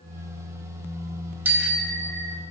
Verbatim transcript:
(no speech)